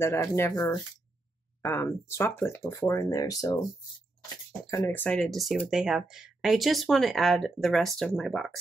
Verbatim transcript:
that I've never um, swapped with before in there. So I'm kind of excited to see what they have. I just want to add the rest of my box.